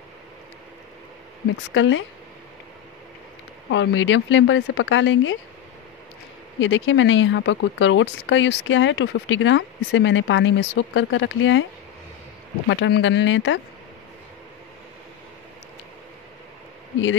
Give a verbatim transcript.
Mix कर लें और मीडियम फ्लेम पर इसे पका लेंगे। ये देखिए मैंने यहाँ पर क्विक ओट्स का यूज़ किया है दो सौ पचास ग्राम। इसे मैंने पानी में सोख कर कर रख लिया है मटन गलने तक। ये